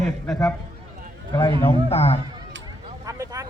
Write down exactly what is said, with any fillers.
นะครับใกล้หนองตาดทำไม่ทัน